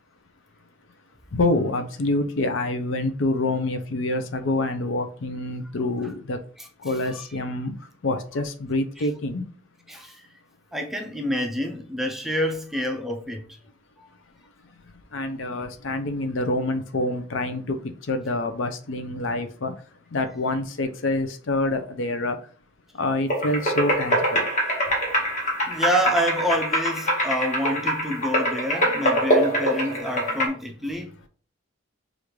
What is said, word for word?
Oh, absolutely. I went to Rome a few years ago and walking through the Colosseum was just breathtaking. I can imagine the sheer scale of it. And uh, standing in the Roman Forum, trying to picture the bustling life uh, that once existed there, uh, uh, it felt so tangible. Yeah, I've always uh, wanted to go there. My grandparents are from Italy,